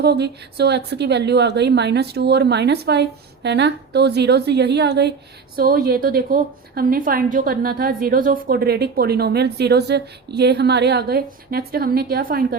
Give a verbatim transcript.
होगी। सो एक्स की वैल्यू आ गई माइनस टू और माइनस फाइव, है ना, तो जीरोज यही आ गए। सो ये तो देखो हमने फाइंड जो करना था zeros of quadratic polynomial, zeros ये हमारे आ गए। नेक्स्ट हमने क्या फाइंड